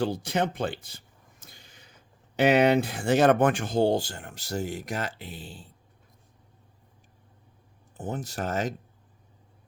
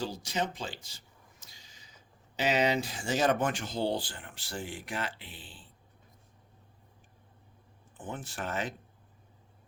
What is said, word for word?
little templates. And they got a bunch of holes in them. So you got a one side